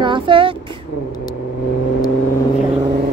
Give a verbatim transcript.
Traffic.